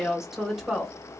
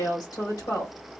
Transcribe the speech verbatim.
till the twelfth.